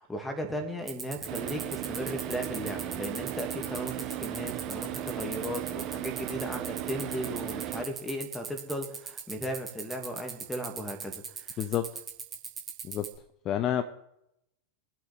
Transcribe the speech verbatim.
وحاجة تانية إنها تخلّيك تستمر في لعب اللعبة، لإن أنت أكيد طالما في سكنات وطالما في تغيرات وحاجات جديدة قاعدة بتنزل ومش عارف إيه، أنت هتفضل متابع في اللعبة وقاعد بتلعب وهكذا. بالضبط، بالضبط. فأنا